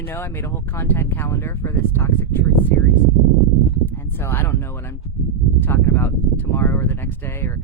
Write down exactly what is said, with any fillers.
You know, I made a whole content calendar for this Toxic Truth series, and so I don't know what I'm talking about tomorrow or the next day or